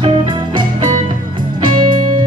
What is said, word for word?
(no speech)